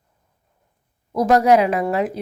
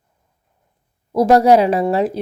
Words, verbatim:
ഉപകരണങ്ങൾ